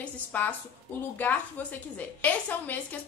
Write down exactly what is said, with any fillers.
esse espaço, o lugar que você quiser. Esse é o mês que as